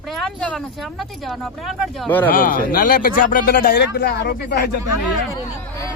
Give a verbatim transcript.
આપણે આમ જવાનું છે, આમ નથી જવાનું, આપણે આગળ જવાનું. બરાબર છે. ના લે પછી આપણે પેલા ડાયરેક્ટ પેલા આરોપી પાસે જતા રહીએ.